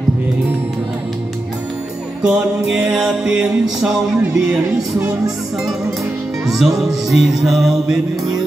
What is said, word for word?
thế nào. Con nghe tiếng sóng biển xôn xao, gió rì rào bên như